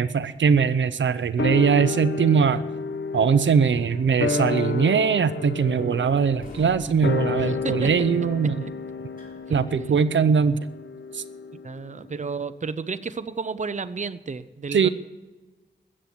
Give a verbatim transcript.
fue que me, me desarreglé ya de séptimo a, a once, me, me desalineé hasta que me volaba de las clases, me volaba del colegio, me, la pecueca andante. No, pero, pero ¿tú crees que fue como por el ambiente? Del sí.